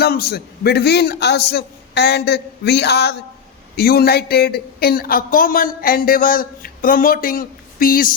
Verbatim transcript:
comes between us and we are united in a common endeavor promoting peace